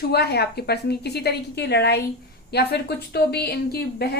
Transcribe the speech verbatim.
हुआ है आपके पर्सन की, किसी तरीके की लड़ाई या फिर कुछ तो भी इनकी बहस